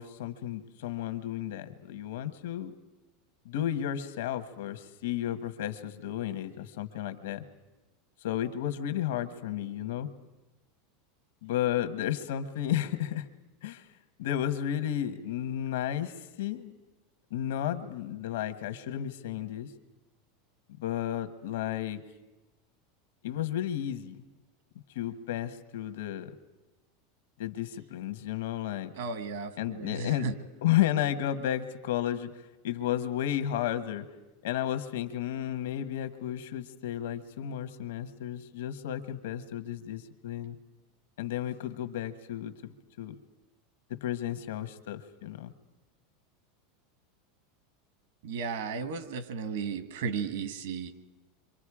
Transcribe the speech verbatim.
something someone doing that. You want to do it yourself or see your professors doing it or something like that. So it was really hard for me, you know. But there's something that was really nice. Not like I shouldn't be saying this, but like it was really easy to pass through the the disciplines, you know, like Oh yeah, of and course. and when I got back to college, it was way harder. And I was thinking, mm, maybe I could should stay like two more semesters just so I can pass through this discipline, and then we could go back to to to the presential stuff, you know. Yeah, it was definitely pretty easy.